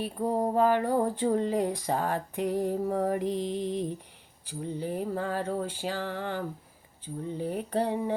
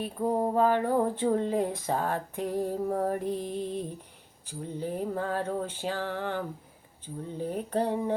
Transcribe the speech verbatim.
ગોવાળો ઝૂલે સાથે મળી, ઝૂલે મારો શ્યામ ઝૂલે કન